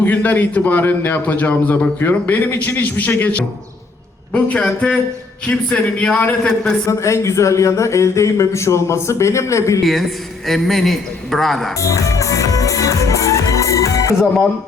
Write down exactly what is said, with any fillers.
Bugünden itibaren ne yapacağımıza bakıyorum. Benim için hiçbir şey geçmiyor. Bu kente kimsenin ihanet etmesinin en güzel yanı el değmemiş olması. Benimle birlikte and many brothers. Zaman